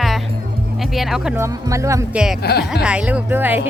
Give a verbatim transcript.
แม่เพียนเอาขนมมาร่วมแจกถ่ายรูปด้วย